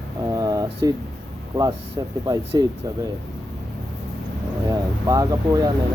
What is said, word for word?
uh, seed plus certified seed, sabi. Ayan, paga po yan.